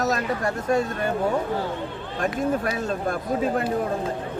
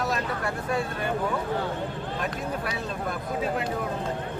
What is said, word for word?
అంటే పెద్ద సైజు రేపు పచ్చింది ఫైనల్ పూటి బండి కూడా ఉంది.